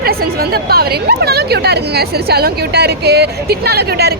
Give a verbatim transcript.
Presence வந்து அப்பா அவர் என்ன பண்ணாலும் க்யூட்டாக இருக்குங்க. சிரிச்சாலும் க்யூட்டாக இருக்குது, திட்டினாலும் க்யூட்டாக இருக்குது.